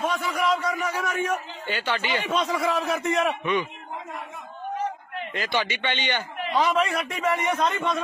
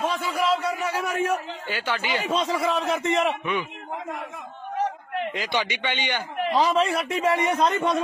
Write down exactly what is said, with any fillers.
फसल खराब करना के मेरी ये ਤੁਹਾਡੀ फसल खराब करती यार ये ਤੁਹਾਡੀ ਪੈਲੀ है। हाँ भाई साडी पैली है सारी फसल